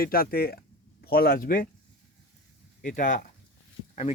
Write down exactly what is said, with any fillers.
এটাতে ফল আসবে, এটা আমি